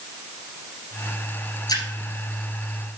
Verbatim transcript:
(no speech)